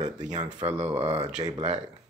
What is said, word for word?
The young fellow, uh, Jay Black.